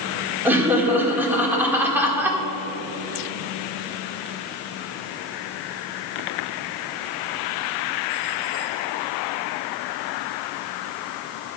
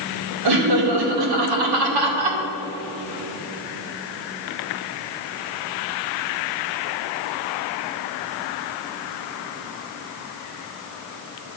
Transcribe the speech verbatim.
(no speech)